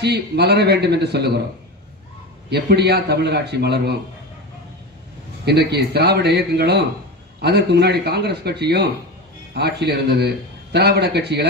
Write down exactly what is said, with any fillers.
மலர வேண்டும் என்று சொல்லுகிறோம். எப்படியா தமிழராட்சி மலரும்? இன்றைக்கு திராவிட இயக்கங்களும் அதற்கு முன்னாடி காங்கிரஸ் கட்சியும் ஆட்சியில் இருந்தது. திராவிட கட்சிகளை